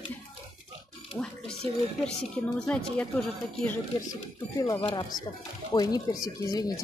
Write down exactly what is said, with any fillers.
Ой, красивые персики. Ну, вы знаете, я тоже такие же персики купила в арабском. Ой, не персики, извините.